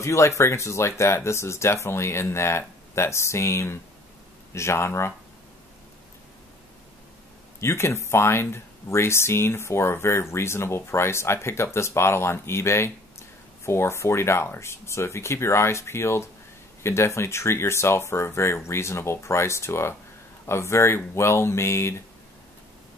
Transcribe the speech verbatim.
If you like fragrances like that, this is definitely in that that same genre. You can find Racine for a very reasonable price. I picked up this bottle on eBay for forty dollars. So if you keep your eyes peeled, you can definitely treat yourself for a very reasonable price to a, a very well-made